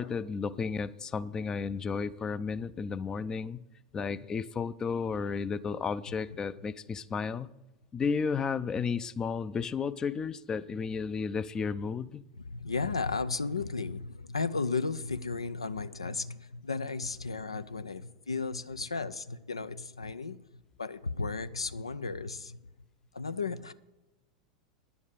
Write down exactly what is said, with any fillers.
started looking at something I enjoy for a minute in the morning, like a photo or a little object that makes me smile. Do you have any small visual triggers that immediately lift your mood? Yeah, absolutely. I have a little figurine on my desk that I stare at when I feel so stressed. You know, it's tiny, but it works wonders. Another